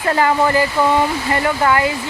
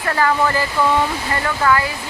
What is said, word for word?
अस्सलामुअलैकुम। Hello guys,